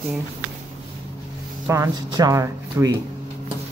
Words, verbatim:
तीन पाँच चार दुई